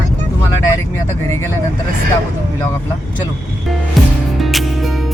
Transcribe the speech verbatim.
तुम्हाला डायरेक्ट मी आता घरी गेल्यानंतरच दाखवतो व्लॉग आपला. चलो.